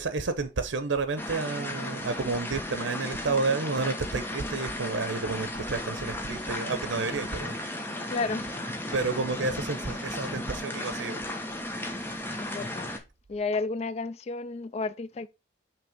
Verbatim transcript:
esa, esa tentación de repente a, a como hundirte más en el estado de ánimo, de repente estáis triste y es como, ay, te pones a escuchar canciones tristes, aunque no debería, pero, claro. Pero como que esa, esa tentación iba así. ¿Y hay alguna canción o artista